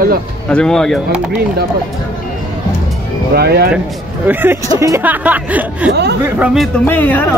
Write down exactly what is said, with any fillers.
Nasi mo agak. Ang green dapat. Ryan. From me to me, ano?